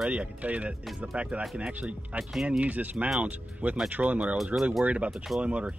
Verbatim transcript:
already, I can tell you that is the fact that I can actually, I can use this mount with my trolling motor. I was really worried about the trolling motor